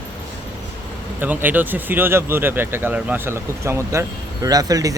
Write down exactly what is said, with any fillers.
এবং এটা হচ্ছে ফিরোজা ব্লু টাইপের একটা কালার, মাশাআল্লাহ খুব চমৎকার রাফেল ডিজাইন।